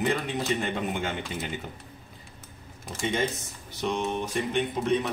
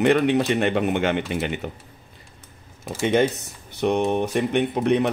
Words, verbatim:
Meron ding machine na ibang gumagamit ng ganito. Okay guys, so simpleng problema